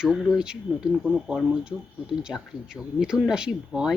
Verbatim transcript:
যোগ রয়েছে নতুন কোনো কর্মযোগ, নতুন চাকরির যোগ। মিথুন রাশি ভয়